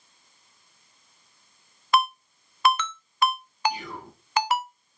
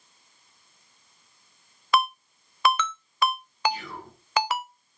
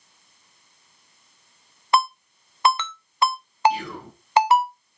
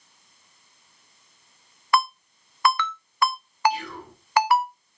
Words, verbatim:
You